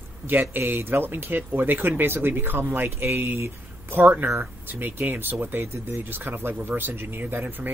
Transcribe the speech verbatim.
get a development kit, or they couldn't basically become like a partner to make games. So what they did, they just kind of like reverse engineered that information.